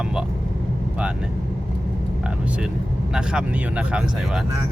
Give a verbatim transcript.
ำบ่ผ่านเนี่ยผ่านมาชื่นหน้าค่ำนี่อยู่หน้าค่ำใส่ว่า